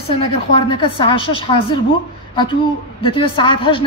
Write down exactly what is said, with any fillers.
سنة اگر خواردنەکە ساعت شەش حاضر بوو ئەتوو دەتەوێت ساعت هەشت